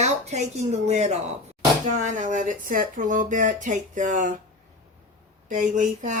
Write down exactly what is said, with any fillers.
Without taking the lid off. Done. I let it set for a little bit. Take the bay leaf out.